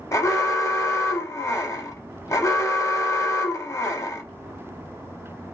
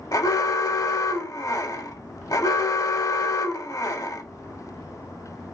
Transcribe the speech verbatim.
(no speech)